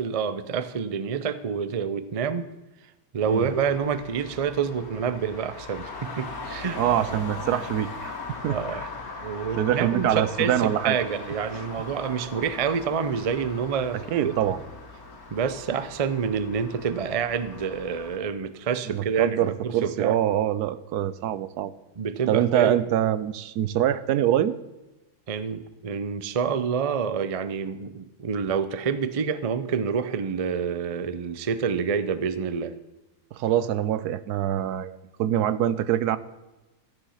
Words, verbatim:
اه بتقفل دنيتك وت... وتنام. لو امم. بقى نومك تقيل شوية تظبط منبه بقى أحسن. اه عشان ما تسرحش بيك. اه تلاقي داخل وتنام بيك مش على السودان هتحس ولا حاجه. بحاجة، يعني الموضوع مش مريح قوي طبعا، مش زي النومة في اكيد البيت، طبعا. بس أحسن من إن أنت تبقى قاعد آه، متخشب كده يعني متقدر في في الكرسي كرسي، اه وبتاع. اه لا ك- صعبه صعبه. طب بتبقى انت انت فاهم. مش مش رايح تاني قريب؟ إن, إن شاء الله يعني، لو تحب تيجي احنا ممكن نروح ال- الشتاء اللي جاي ده بإذن الله. خلاص انا موافق، احنا يعني خدني معاك بقى، انت كده كده